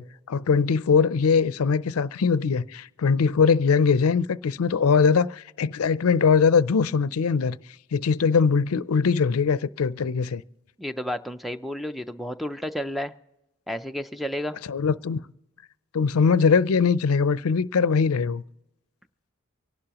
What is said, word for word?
और twenty four ये समय के साथ नहीं होती है, ट्वेंटी फोर एक यंग एज है, इनफैक्ट इसमें तो और ज्यादा एक्साइटमेंट और ज्यादा जोश होना चाहिए अंदर। ये चीज तो एकदम बिल्कुल उल्टी चल रही है, कह सकते हो एक तरीके से। ये तो बात तुम सही बोल रहे हो, ये तो बहुत उल्टा चल रहा है, ऐसे कैसे चलेगा। अच्छा मतलब तुम तुम समझ रहे हो कि ये नहीं चलेगा, बट फिर भी कर वही रहे हो।